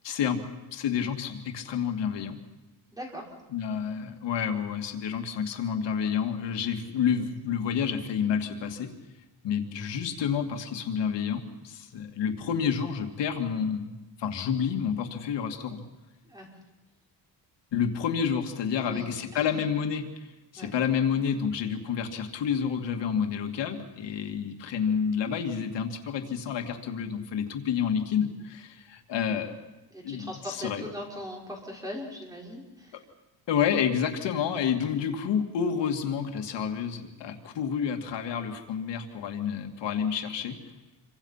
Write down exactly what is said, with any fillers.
C'est un c'est des gens qui sont extrêmement bienveillants. D'accord. Heu, ouais, ouais, ouais, c'est des gens qui sont extrêmement bienveillants. Heu, j'ai f le le voyage a failli mal se passer, mais justement parce qu'ils sont bienveillants, c'est le premier jour, je perds mon enfin, j'oublie mon portefeuille au restaurant. Ah. Le premier jour, c'est-à-dire avec c'est pas la même monnaie c'est Ouais. pas la même monnaie, donc j'ai dû convertir tous les euros que j'avais en monnaie locale et ils prennent là-bas, ils étaient un petit peu réticents à la carte bleue, donc fallait tout payer en liquide. Heu, Et tu mmh, c'est transportais vrai. tout dans ton portefeuille, j'imagine? Heu, ouais, exactement et donc du coup, heureusement que la serveuse a couru à travers le front de mer pour aller me pour aller me chercher.